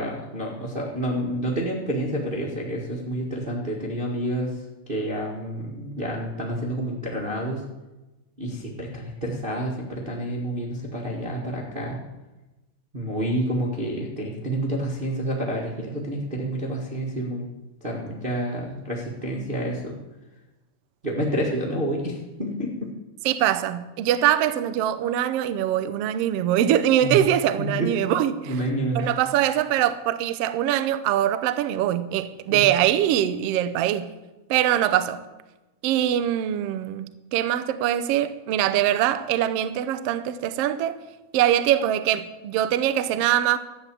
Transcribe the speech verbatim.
Ah, no, o sea, no, no he tenido experiencia, pero yo sé que eso es muy estresante. He tenido amigas que han- ya están haciendo como internados y siempre están estresadas, siempre están eh, moviéndose para allá, para acá. Muy como que tienes que tener mucha paciencia, o sea, para elegir eso tienes que tener mucha paciencia y mu- o sea, mucha resistencia a eso. Yo me estreso, yo me voy. Sí pasa. Yo estaba pensando, yo un año y me voy, un año y me voy. Yo en mi mente decía, decía, un año y me voy. Un Pues no año. pasó eso, pero porque yo decía, un año ahorro plata y me voy. Y de Ujú. ahí y, y del país. Pero no, no pasó. Y, mm, ¿qué más te puedo decir? Mira, de verdad, el ambiente es bastante estresante y había tiempos de que yo tenía que hacer nada más.